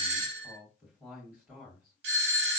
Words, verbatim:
movie called The Flying Stars.